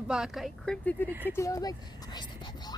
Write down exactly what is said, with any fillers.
back. I crimped it in the kitchen. I was like, where's the pepper?